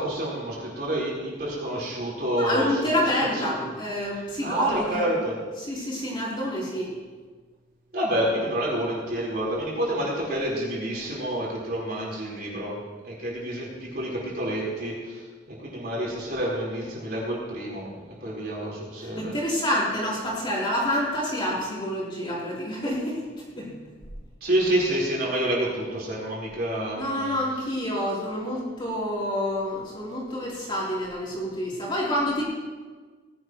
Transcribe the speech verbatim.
Possiamo uno scrittore iper sconosciuto. No, è un terapeuta eh, psicologo. Ah, sì, sì, sì, Nardone sì. Vabbè, io me lo leggo volentieri, guarda. Mio nipote mi ha detto che è leggibilissimo e che te lo mangi il libro e che è diviso in piccoli capitoletti e quindi magari stasera è un inizio, mi leggo il primo e poi vediamo cosa succede. Interessante, no? Spaziale dalla fantasia alla psicologia praticamente. Sì, sì, sì, sì, no, ma io leggo tutto, sai, non ho mica... No, no, no, anch'io sono molto, sono molto versatile da questo punto di vista. Poi quando ti